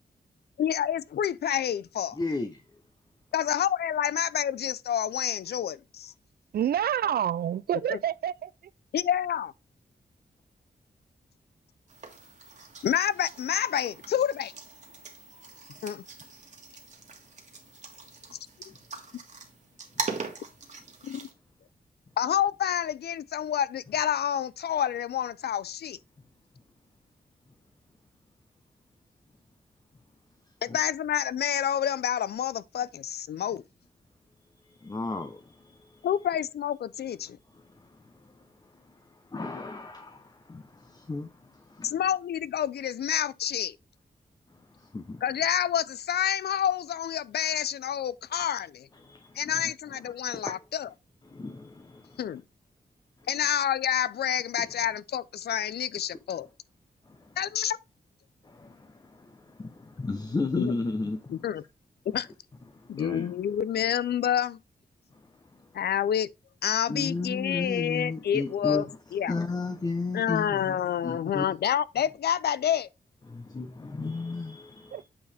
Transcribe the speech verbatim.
Yeah, it's prepaid for. Yeah. Because a whole act like my baby just started wearing Jordans. No. Yeah. My ba- my baby, to the baby. Mm. A whole finally getting somewhere that got her own toilet and want to talk shit. And think somebody mad over them about a motherfucking smoke. No. Who pays smoke attention? Hmm. Smoke need to go get his mouth checked. Because y'all was the same hoes on here bashing old Carly. And I ain't talking about the one locked up. Hmm. And now all y'all bragging about y'all done fuck the same nigga she fucked. Do you remember how it all began? It was, yeah. Uh-huh. They, they forgot about that.